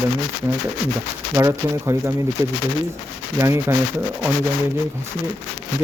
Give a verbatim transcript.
점이 중요합니다. 마라톤의 거리감이 느껴지듯이 양이 강해서 어느 정도인지 확실히